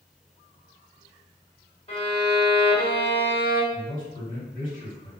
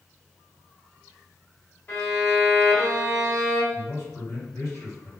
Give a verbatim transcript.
You must prevent mischief from